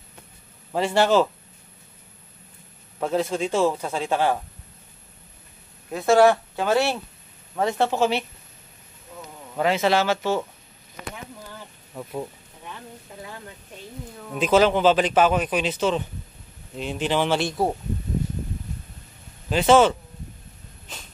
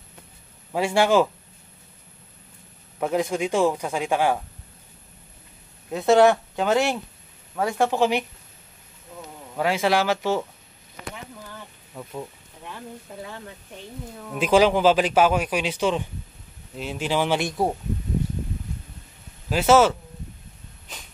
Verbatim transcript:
Malis na ako. Pag alis ko dito, sasalita ka. Pastora, Chamaring, malis na po kami. Oo. Maraming salamat po. Salamat. Opo. Maraming salamat sa inyo. Hindi ko alam kung babalik pa ako kay Kuya Nestor. Eh, hindi naman maligo. Kuya Nestor!